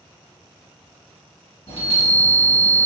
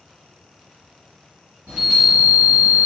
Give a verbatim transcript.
(no speech)